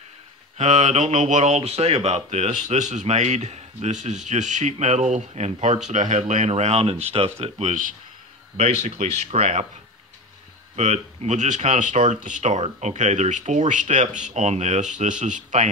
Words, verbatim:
I uh, don't know what all to say about this. This is made, this is just sheet metal and parts that I had laying around and stuff that was basically scrap. But we'll just kind of start at the start. Okay, there's four steps on this. This is fan.